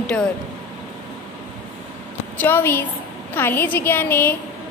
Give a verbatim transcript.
ચોવીસ ખાલી જગ્યાને